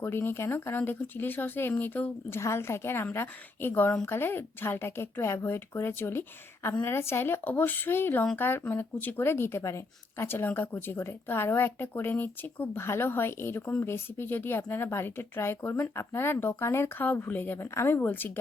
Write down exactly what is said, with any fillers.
করিনি কেন, কারণ দেখুন চিলি সসে এমনিতেও ঝাল থাকে আর আমরা এই গরমকালে ঝালটাকে একটু অ্যাভয়েড করে চলি। আপনারা চাইলে অবশ্যই লঙ্কা মানে কুচি করে দিতে পারেন, কাঁচা লঙ্কা কুচি করে। তো আরও একটা করে নিচ্ছি, খুব ভালো হয় এইরকম রেসিপি যদি আপনারা বাড়িতে ট্রাই করবেন, আপনারা দোকানের খাওয়া ভুলে যাবেন, আমি বলছি।